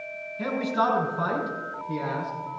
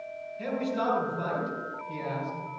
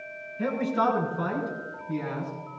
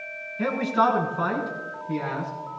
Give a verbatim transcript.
can't we stop and fight? he asked.